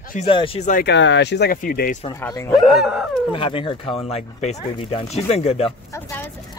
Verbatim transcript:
Okay. She's uh she's like uh she's like a few days from having like her, from having her cone like basically be done. She's been good though. Oh, that was